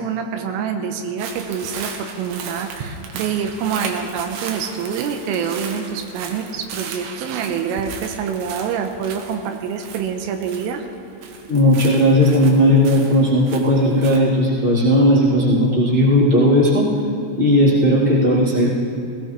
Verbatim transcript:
una persona bendecida que tuviste la oportunidad de ir como adelantado en tus estudios y te veo bien en tus planes, en tus proyectos. Me alegra haberte saludado y haber podido compartir experiencias de vida. Muchas gracias, también me alegra conocer un poco acerca de tu situación, la situación con tus hijos y todo eso, y espero que todo les salga